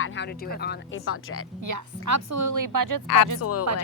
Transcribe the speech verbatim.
and how to do it on a budget. Yes, absolutely. Budgets, budgets, absolutely. Budgets.